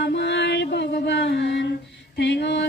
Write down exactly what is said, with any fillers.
আমাৰ ভগৱান ঠেঙত